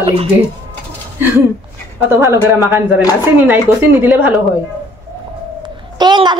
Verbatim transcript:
লাগবে অত ভালো করে মাখান যাবে না চিনি নাই তো চিনি দিলে ভালো হয় টেঙ্গা